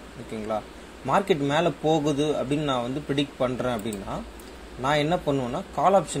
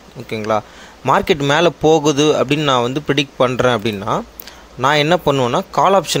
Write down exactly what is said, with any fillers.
ஓகேங்களா. மார்க்கெட் மேலே போகுது அப்படின்னு நான் வந்து ப்ரிடிக்ட் பண்ணுறேன் அப்படின்னா நான் என்ன பண்ணுவேன்னா கால் ஆப்ஷன்